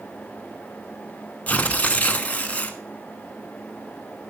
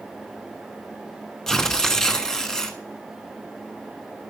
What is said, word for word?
(no speech)